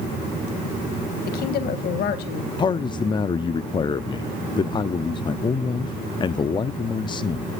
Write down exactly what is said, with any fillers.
The kingdom of Urartu. Hard is the matter ye require of me, that I will lose my own life and the life of my son,